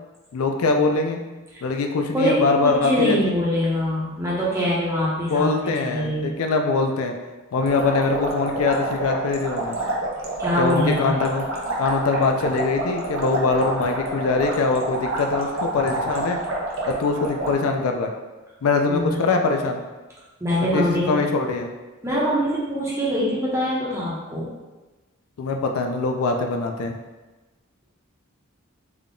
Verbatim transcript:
लोग क्या बोलेंगे, लड़की खुश नहीं कोई है, बार बार कुछ लाती नहीं रहती है। बोलेगा। मैं तो कह रही हूँ आप भी साथ बोलते में हैं, चलिए। लेकिन अब बोलते हैं। मम्मी पापा ने मेरे को फोन किया तो शिकायत करी थी उन्होंने। क्या जब उनके बोला कान था? तक कानों तक बात चली गई थी कि बहू बार बार मायके क्यों जा रही है, क्या हुआ, कोई दिक्कत है उसको, परेशान है, या तू उसको परेशान कर रहा है। मैंने तुम्हें कुछ करा है परेशान? मैंने सबकी मम्मी कमी छोड़ी है। मैं मम्मी से पूछ के गई थी, बताया तो था आपको। तुम्हें पता है ना, लोग बातें बनाते हैं।